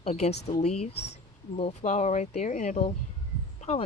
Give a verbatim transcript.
against the leaves, a little flower right there, and it'll pollinate.